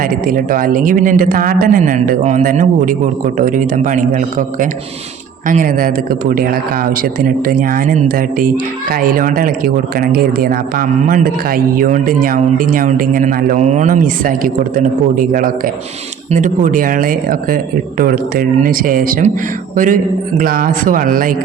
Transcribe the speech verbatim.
കാര്യത്തിൽ കേട്ടോ. അല്ലെങ്കിൽ പിന്നെ എൻ്റെ താട്ടൻ തന്നെ ഉണ്ട്, ഓൻ തന്നെ കൂടി കൊടുക്കട്ടോ ഒരുവിധം പണികൾക്കൊക്കെ. അങ്ങനെ അതൊക്കെ പൊടികളൊക്കെ ആവശ്യത്തിനിട്ട് ഞാൻ എന്താട്ടി കയ്യിലോണ്ട് ഇളക്കി കൊടുക്കണം കരുതിയത്. അപ്പം അമ്മ ഉണ്ട് കൈയോണ്ട് ഞൗണ്ടി ഞൗണ്ടി ഇങ്ങനെ നല്ലോണം മിസ്സാക്കി കൊടുത്തിട്ടുണ്ട് പൊടികളൊക്കെ. എന്നിട്ട് പൊടികളെ ഒക്കെ ഇട്ട് കൊടുത്തതിന് ശേഷം ഒരു ഗ്ലാസ് വെള്ളം